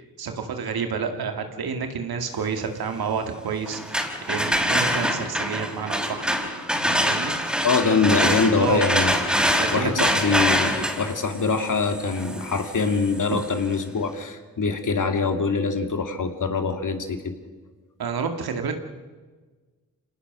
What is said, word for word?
ثقافات غريبة، لأ هتلاقي هناك الناس كويسة، بتتعامل مع بعض كويس. إيه، الدنيا سرسجية بمعنى أصح. اه ده الكلام ده اه يعني واحد صاحبي واحد صاحبي راحة كان حرفيا بقاله أكتر من أسبوع بيحكي لي عليها وبيقول لي لازم تروحها وتجربها وحاجات زي كده. أنا رحت، خلي بالك،